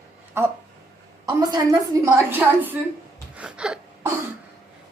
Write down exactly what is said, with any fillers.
Ama sen nasıl bir mankensin?